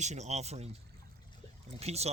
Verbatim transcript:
offering and peace